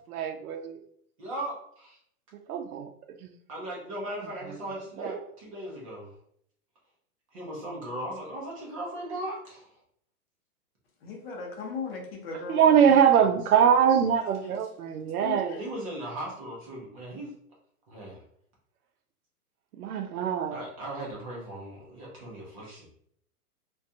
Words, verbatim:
Like, really? Yup. You're so bored. I'm like, no, matter of fact, I just saw his snap two days ago. Him with some girl. I was like, oh, is that your girlfriend, Doc? He better come on and keep it. Come on and have a car and have a girlfriend, yes. He was in the hospital too, man. He's man. My God. I, I had to pray for him. He had too many afflictions.